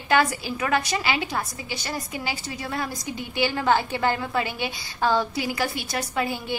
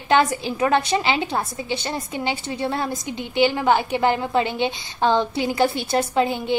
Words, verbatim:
Datas introduction and classification. इसके next video में हम इसकी डिटेल में के बारे में पढ़ेंगे, क्लिनिकल फीचर्स पढ़ेंगे,